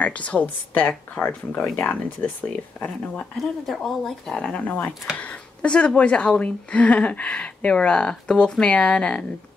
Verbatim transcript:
It just holds the card from going down into the sleeve. I don't know why. I don't know. They're all like that. I don't know why. Those are the boys at Halloween. They were uh, the Wolfman and